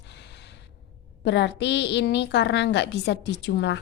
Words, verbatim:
Berarti ini karena nggak bisa dijumlahkan.